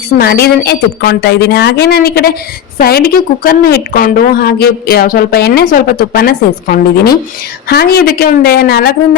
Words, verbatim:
Mix ಮಾಡಿ ಇದನ್ನ ಎತ್ತಿಟ್ಕೊಳ್ತಾ ಇದ್ದೀನಿ. ಹಾಗೆ ನಾನು ಈ ಕಡೆ ಸೈಡ್ಗೆ ಕುಕ್ಕರ್ನ ಇಟ್ಕೊಂಡು ಹಾಗೆ ಸ್ವಲ್ಪ ಎಣ್ಣೆ ಸ್ವಲ್ಪ ತುಪ್ಪನ ಸೇರಿಸ್ಕೊಂಡಿದ್ದೀನಿ. ಹಾಗೆ ಇದಕ್ಕೆ ಒಂದು ನಾಲ್ಕರಿಂದ